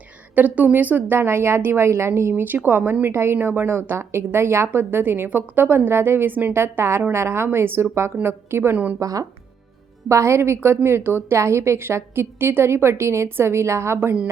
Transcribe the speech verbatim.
तर तुम्हीसुद्धा ना या दिवाळीला नेहमीची कॉमन मिठाई न बनवता एकदा या पद्धतीने फक्त पंधरा ते वीस मिनिटात तयार होणारा हा म्हैसूर पाक नक्की बनवून पहा. बाहेर विकत मिळतो त्याहीपेक्षा कितीतरी पटीने चवीला हा भन्नाट